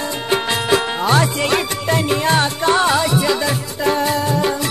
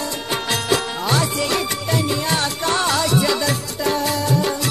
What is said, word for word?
ಆಸೆಯಿಟ್ಟನಿ ಆಕಾಶದಷ್ಟ